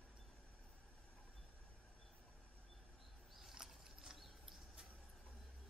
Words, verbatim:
(no speech)